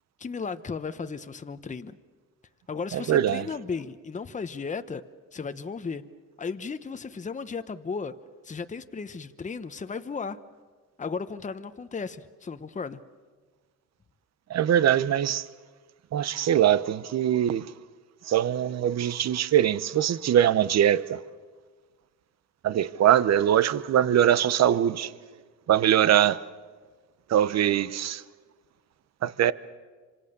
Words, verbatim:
Que milagre que ela vai fazer se você não treina? Agora, se É você treina verdade. bem e não faz dieta, você vai desenvolver. Aí, o dia que você fizer uma dieta boa, você já tem experiência de treino, você vai voar. Agora, o contrário não acontece. Você não concorda? É verdade, mas eu acho que, sei lá, tem que. São objetivos diferentes. Se você tiver uma dieta adequada, é lógico que vai melhorar a sua saúde, vai melhorar, talvez, até